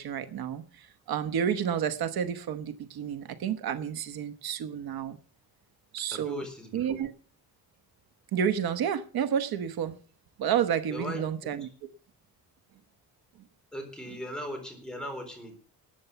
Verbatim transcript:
right now. Um, the originals I started it from the beginning. I think I'm in season two now. Have you So watched it before? yeah, the originals, yeah, yeah, I've watched it before, but that was like a Then really why? long time ago. Okay, you're not watching. You're not watching it.